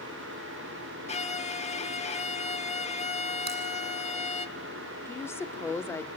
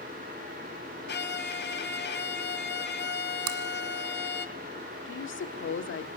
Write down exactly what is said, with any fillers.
Do you suppose I'd